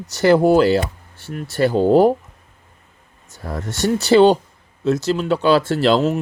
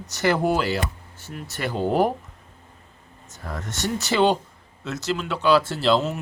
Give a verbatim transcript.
신채호예요. 신채호. 자, 신채호. 을지문덕과 같은 영웅